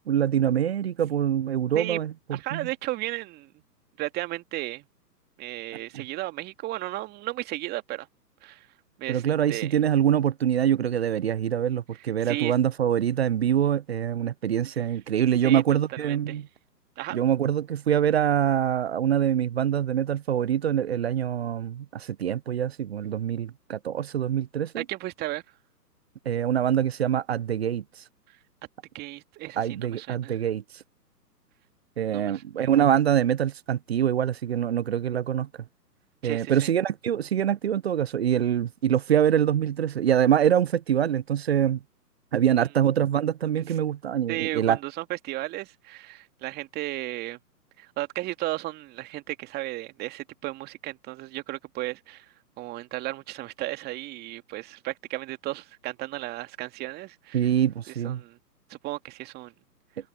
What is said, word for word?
por Latinoamérica, por Sí, Europa, ¿por qué? ajá, de hecho vienen relativamente eh, seguido a México. Bueno, no, no muy seguido, pero Pero claro, ahí si este, tienes alguna oportunidad, yo creo que deberías ir a verlos, porque ver a tu sí, banda favorita en vivo es una experiencia increíble. Yo me sí, acuerdo que, totalmente. Ajá, yo me acuerdo que fui a ver a, a una de mis bandas de metal favorito en el, el año, hace tiempo ya, sí, como el dos mil catorce, ¿a dos mil trece, quién fuiste a ver? eh, una banda que se llama At the Gates, At the Gates, ese At sí no me the, At suena. the Gates. No me... Eh, su- es una banda de metal antigua igual, así que no, no creo que la conozca. Sí, Eh, sí, pero sí. siguen activos, siguen activos en todo caso. Y, el, y los fui a ver el dos mil trece. Y además era un festival, entonces habían hartas Mm, otras bandas también que me gustaban. Y, sí, y la, cuando son festivales, la gente, o sea, casi todos son la gente que sabe de, de ese tipo de música, entonces yo creo que puedes como entablar muchas amistades ahí y pues prácticamente todos cantando las canciones. y pues Sí, sí. son, supongo que sí es un,